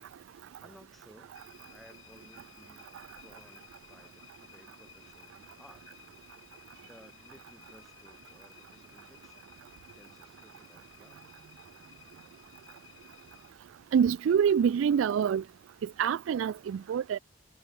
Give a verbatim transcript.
I'm not sure. I have always been drawn by the way professionally art, the little brushstrokes or the visible texture, tells a story without words. And the story behind the art is often as important.